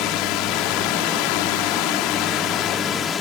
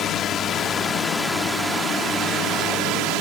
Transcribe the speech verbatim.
(no speech)